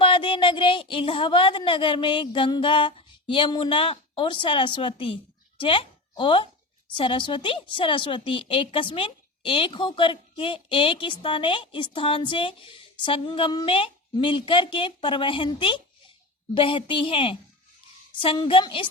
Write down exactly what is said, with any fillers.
उत्पादे नगरे इलाहाबाद नगर में गंगा, यमुना और सरस्वती जे और सरस्वती सरस्वती एकस्मिन् एक होकर के एक स्थाने स्थान से संगम में मिलकर के प्रवहंती बहती हैं। संगम